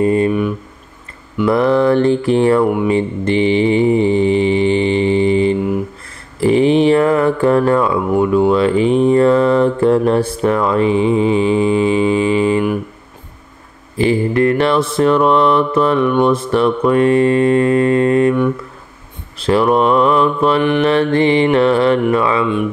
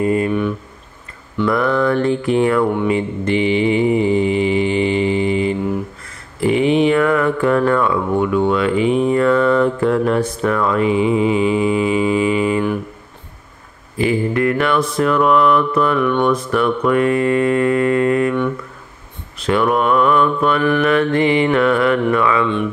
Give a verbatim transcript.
مالك يوم الدين إياك نعبد وإياك نستعين اهدنا الصراط المستقيم صراط الذين أنعمت